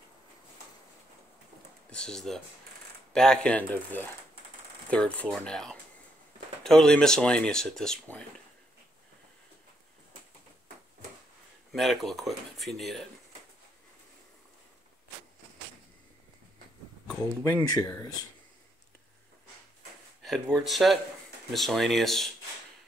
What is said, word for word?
This is the back end of the third floor now. Totally miscellaneous at this point. Medical equipment if you need it. Cold wing chairs. Headboard set. Miscellaneous